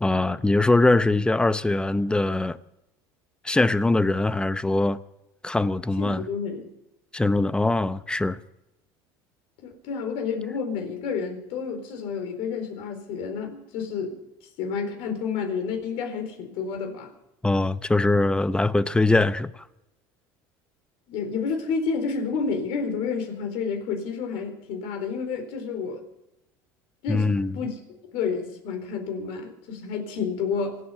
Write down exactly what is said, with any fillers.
啊，你是说认识一些二次元的现实中的人，还是说看过动现实漫？中的人。现实中的哦，是，对对啊，我感觉如果每一个人都有至少有一个认识的二次元，那就是喜欢看动漫的人，那应该还挺多的吧？哦，就是来回推荐是吧？也也不是推荐，就是如果每一个人都认识的话，这人口基数还挺大的。因为就是我认识不嗯。止一个人喜欢看动漫，就是还挺多。